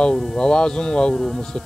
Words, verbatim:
Auru, Awazum, Auru, Musa.